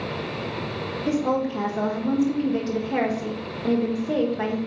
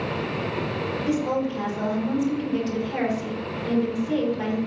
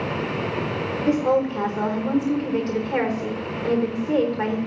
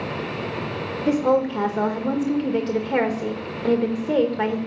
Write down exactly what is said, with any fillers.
This old castle had once been convicted of heresy and had been saved by his